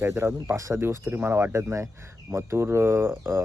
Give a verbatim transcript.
तर अजून पाच सहा दिवस तरी मला वाटत नाही मथुर